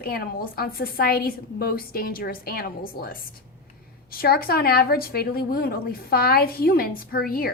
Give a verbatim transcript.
animals on society's most dangerous animals list. Sharks on average fatally wound only five humans per year.